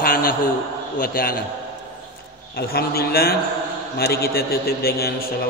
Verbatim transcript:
Subhanahu wa ta'ala. Alhamdulillah, mari kita tutup dengan sholawat.